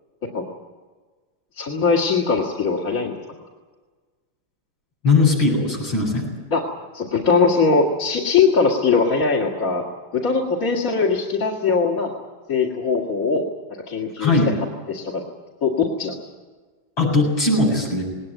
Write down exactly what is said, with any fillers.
やっぱ、そんなに進化のスピードが速いんですかね。何のスピードですか？すみません。あ、そう、豚のその、し進化のスピードが速いのか、豚のポテンシャルより引き出すような生育方法をなんか研究はい。して発展したのか、ど、どっちなんですか？あ、どっちもですね。